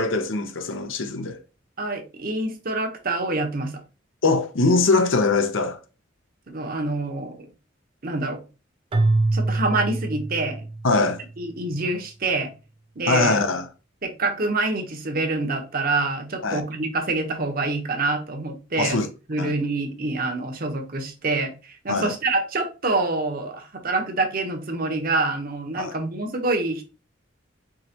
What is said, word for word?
れたりするんですか、そのシーズンで。あ、インストラクターをやってました。あ、インストラクターやられてた。あの、なんだろう。ちょっとハマりすぎて、はい、移住して、で、はい、せっかく毎日滑るんだったら、ちょっとお金稼げた方がいいかなと思って、スクールにあの所属して、はい、そしたらちょっと働くだけのつもりが、あのなんかものすごい